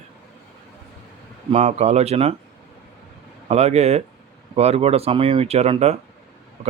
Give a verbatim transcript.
మా ఆలోచన. అలాగే వారు కూడా సమయం ఇచ్చారంట. ఒక